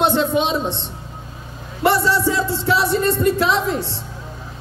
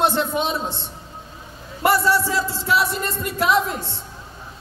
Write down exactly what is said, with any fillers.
as reformas, mas há certos casos inexplicáveis.